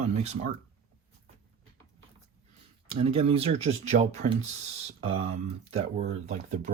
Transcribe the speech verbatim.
and make some art. And again, these are just gel prints um, that were like the